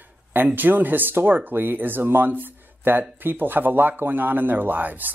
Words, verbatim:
And June historically is a month that people have a lot going on in their lives.